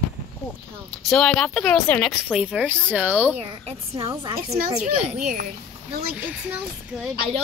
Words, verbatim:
Cool. So I got the girls their next flavor. It so weird. It smells actually it smells pretty really good. weird. No, like it smells good. I don't.